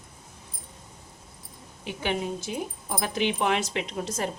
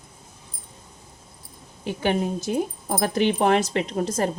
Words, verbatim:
ఇక్కడ నుంచి ఒక త్రీ పాయింట్స్ పెట్టుకుంటే సరిపోతుంది.